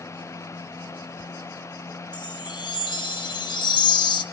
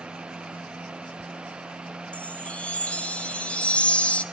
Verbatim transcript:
(no speech)